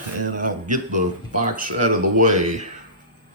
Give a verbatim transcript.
and I'll get the box out of the way.